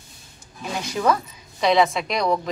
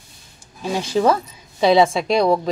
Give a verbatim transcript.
ಇನ್ನು ಶಿವ ಕೈಲಾಸಕ್ಕೆ ಹೋಗ್ಬೇಕು.